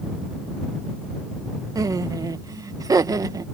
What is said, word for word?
(no speech)